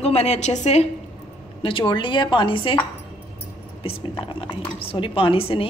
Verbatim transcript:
को मैंने अच्छे से निचोड़ लिया है पानी से, बिस्मिल्लाहिर्रहमानिर्रहीम, सॉरी पानी से नहीं,